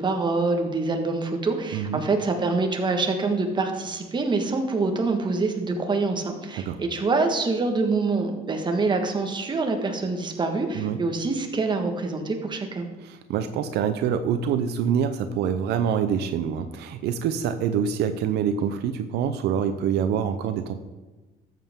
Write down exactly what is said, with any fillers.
paroles ou des albums photos. En Mmh. fait, ça permet, tu vois, à chacun de participer, mais sans pour autant imposer de croyances, hein. D'accord. Et tu vois, ce genre de moment, bah, ça met l'accent sur la personne disparue et Oui. aussi ce qu'elle a représenté pour chacun. Moi, je pense qu'un rituel autour des souvenirs, ça pourrait vraiment aider chez nous, hein. Est-ce que ça aide aussi à calmer les conflits, tu penses? Ou alors il peut y avoir encore des temps